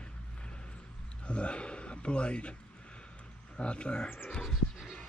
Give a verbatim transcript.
of the blade right there.